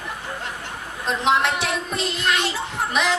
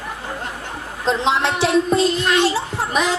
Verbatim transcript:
còn ngoài mà tranh pi hai nó